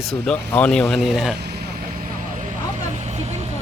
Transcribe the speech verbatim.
สูดออนิวคันนี้นะฮะ